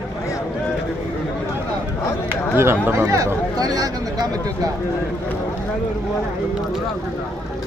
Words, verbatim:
ഈ രണ്ടെണ്ണം കേട്ടോ.